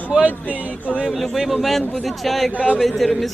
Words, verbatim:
Ходьте, і коли в будь-який момент буде чай, кава і тірамісу.